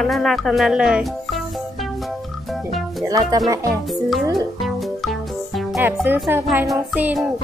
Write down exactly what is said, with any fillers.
น่ารักทั้งนั้นเลยเดี๋ยวเราจะมาแอบซื้อแอบซื้อเซอร์ไพรส์น้องซิน